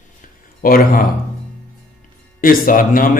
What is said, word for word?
और हाँ, इस साधना में